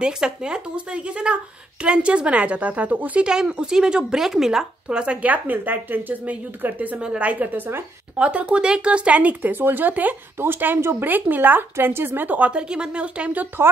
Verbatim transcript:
देख सकते हैं। तो उस तरीके से ना ट्रेंचेस बनाया जाता था। तो उसी टाइम उसी में जो ब्रेक मिला, थोड़ा सा गैप मिलता है ट्रेंचेस में युद्ध करते समय, लड़ाई करते समय। ऑथर खुद एक सैनिक थे, सोल्जर थे, तो उस टाइम जो ब्रेक मिला ट्रेंचेस में, तो ऑथर के मन में उस टाइम जो थॉट